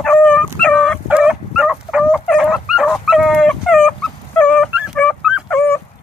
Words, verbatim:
(no speech)